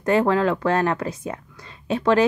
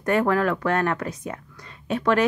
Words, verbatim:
ustedes, bueno, lo puedan apreciar. Es por